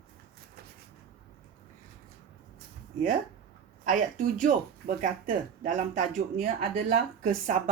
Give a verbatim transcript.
Ya, ayat tujuh berkata dalam tajuknya adalah kesabaran.